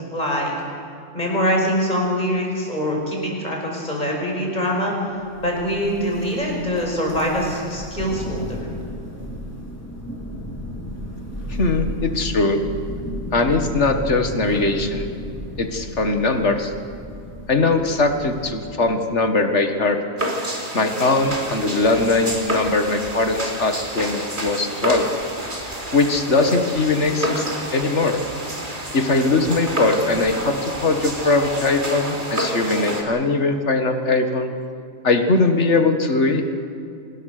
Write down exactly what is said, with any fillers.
like memorizing song lyrics or keeping track of celebrity drama, but we deleted the survival skills folder. Hmm, it's true. And it's not just navigation, it's phone numbers. I know exactly two phone numbers by heart. My own and the landline number my parents had when I was twelve, which doesn't even exist anymore. If I lose my phone and I have to call you from iPhone, assuming I can't even find an iPhone, I wouldn't be able to do it.